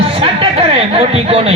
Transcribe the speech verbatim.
षट करे मोटी कोने